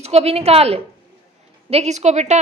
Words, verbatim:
इसको भी निकाल, देख इसको बेटा।